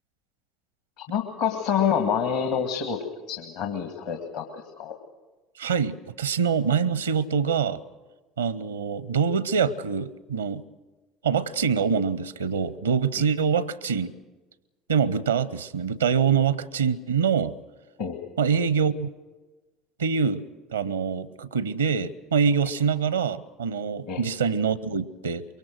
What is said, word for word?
田中さんは前のお仕事ってちなみに何されてたんですか？はい、私の前の仕事が、あの、動物薬の、まあ、ワクチンが主なんですけど、動物え、用ワクチン、でも豚ですね、豚用のワクチンの、え、まあ、営業っていう、あの、くくりで、まあ、営業しながら、あの、実え、際に農場行って、